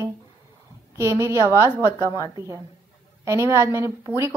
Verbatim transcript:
कि मेरी आवाज़ बहुत कम आती है। एनीवे आज मैंने पूरी